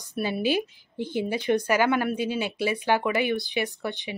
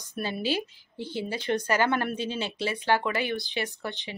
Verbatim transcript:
వస్తుందండి. ఈ కింద చూసారా మనం దీన్ని నెక్లెస్ లా కూడా యూజ్ చేసుకోవచ్చు.